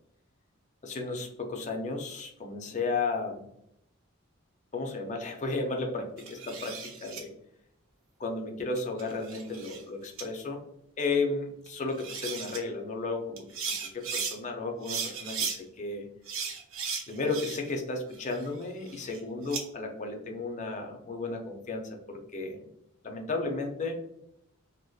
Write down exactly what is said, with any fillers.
Hace unos pocos años comencé a, vamos a llamarle, voy a llamarle práctica, esta práctica de cuando me quiero desahogar realmente lo, lo expreso. Em, solo que pues tengo una regla, no lo hago como que con cualquier persona, lo hago con una persona que sé que, primero que sé que está escuchándome y segundo a la cual le tengo una muy buena confianza porque lamentablemente